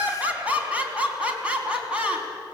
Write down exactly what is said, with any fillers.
(no speech)